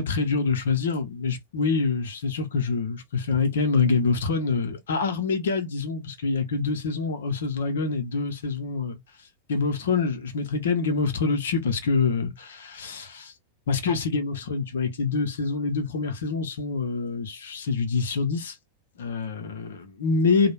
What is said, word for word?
Très dur de choisir, mais je- oui, euh, c'est sûr que je, je préférais quand même un Game of Thrones euh, à armes égales, disons, parce qu'il n'y a que deux saisons House of Dragon et deux saisons euh, Game of Thrones. Je, je mettrais quand même Game of Thrones au-dessus parce que parce que c'est Game of Thrones, tu vois, avec les deux saisons, les deux premières saisons sont euh, c'est du dix sur dix. Euh, mais